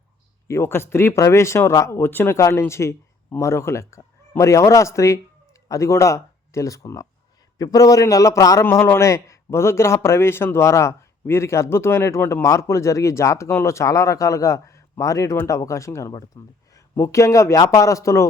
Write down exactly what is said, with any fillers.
ఈ ఒక స్త్రీ ప్రవేశం రా వచ్చిన కాడి నుంచి మరొక లెక్క. మరి ఎవరు ఆ స్త్రీ, అది కూడా తెలుసుకుందాం. ఫిబ్రవరి నెల ప్రారంభంలోనే బుధగ్రహ ప్రవేశం ద్వారా వీరికి అద్భుతమైనటువంటి మార్పులు జరిగి జాతకంలో చాలా రకాలుగా మారేటువంటి అవకాశం కనబడుతుంది. ముఖ్యంగా వ్యాపారస్తులు